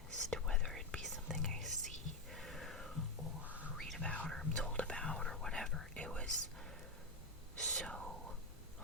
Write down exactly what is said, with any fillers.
whether it be something I see or read about or I'm told about or whatever. It was so